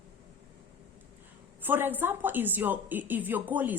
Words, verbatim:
For example, is your if your goal is